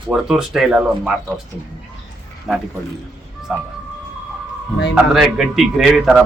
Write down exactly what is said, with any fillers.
ಹೊರತೂರು ಸ್ಟೈಲಲ್ಲಿ ಒಂದು ಮಾಡ್ತಾ ತೋರಿಸ್ತೀನಿ ನಾಟಿ ಕೋಳಿ ಸಾಂಬಾರು. ಅಂದ್ರೆ ಗಟ್ಟಿ ಗ್ರೇವಿ ತರ